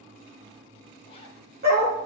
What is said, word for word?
(no speech)